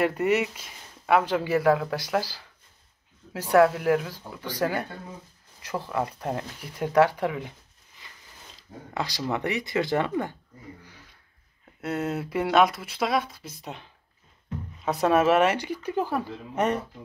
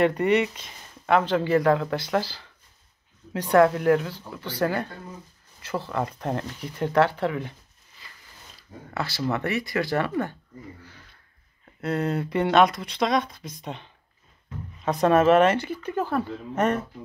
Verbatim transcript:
Verdik. Amcam geldi arkadaşlar. Misafirlerimiz bu, bu sene çok arttı. Tane getirdi, artar bile. Akşama da yetiyor canım da. Ee, ben altı buçukta kalktık biz de. Hasan abi arayınca gittik Gökhan.